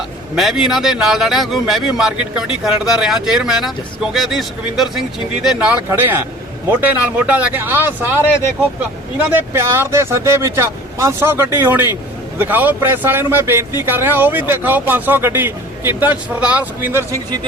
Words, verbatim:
ਮੈਂ ਵੀ ਇਹਨਾਂ ਦੇ ਨਾਲ ਲੜਿਆ ਕਿਉਂਕਿ ਮੈਂ ਵੀ ਮਾਰਕੀਟ ਕਮੇਟੀ ਖਰੜ ਦਾ ਰਿਹਾ ਚੇਅਰਮੈਨ, ਕਿਉਂਕਿ ਅਸੀਂ ਸੁਖਵਿੰਦਰ ਸਿੰਘ ਛਿੰਦੀ ਦੇ ਨਾਲ ਖੜੇ ਆ, ਮੋਢੇ ਨਾਲ ਮੋਢਾ ਲਾ ਕੇ। ਆਹ ਸਾਰੇ ਦੇਖੋ ਇਹਨਾਂ ਦੇ ਪਿਆਰ ਦੇ ਸੱਦੇ ਵਿੱਚ ਪੰਜ ਸੌ ਗੱਡੀ ਹੋਣੀ। ਦਿਖਾਓ ਪ੍ਰੈਸ ਵਾਲਿਆਂ ਨੂੰ ਮੈਂ ਬੇਨਤੀ ਕਰ ਰਿਹਾ, ਉਹ ਵੀ ਦਿਖਾਓ ਪੰਜ ਸੌ ਗੱਡੀ ਕਿੱਦਾਂ ਸਰਦਾਰ ਸੁਖਵਿੰਦਰ ਸਿੰਘ ਛਿੰਦੀ